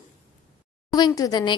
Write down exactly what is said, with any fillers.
Moving to the next